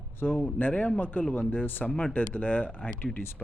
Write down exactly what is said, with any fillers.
so நிறையா மக்கள் வந்து சம்மர் டயத்தில் ஆக்டிவிட்டீஸ்